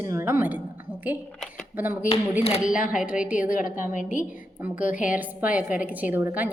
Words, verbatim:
നുള്ള മരുന്ന്. ഓക്കെ, അപ്പോൾ നമുക്ക് ഈ മുടി നല്ല ഹൈഡ്രേറ്റ് ചെയ്ത് കിടക്കാൻ വേണ്ടി നമുക്ക് ഹെയർ സ്പാ ഒക്കെ ഇടയ്ക്ക് ചെയ്ത് കൊടുക്കാം.